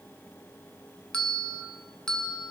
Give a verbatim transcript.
(no speech)